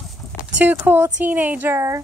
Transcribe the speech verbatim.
Too cool teenager.